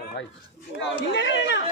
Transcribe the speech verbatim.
भाई